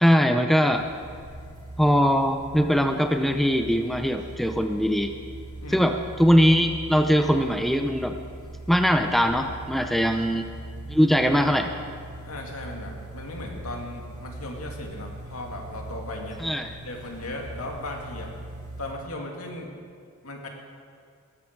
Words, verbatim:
ใช่มันก็พอนึกไปแล้วมันก็เป็นเรื่องที่ดีมากที่แบบเจอคนดีๆซึ่งแบบทุกวันนี้เราเจอคนใหม่ๆเยอะมันแบบมากหน้าหลายตาเนาะมันอาจจะยังไม่รู้ใจกันมากเท่าไหร่อ่าใช่มันแบบมันไม่เหมือนตอนมัธยมที่เราสนิทกันเนาะพอแบบเราโตไปเงี้ยใช่เจอคนเยอะแล้วบางทีอะตอนมัธยมมันเพิ่งมัน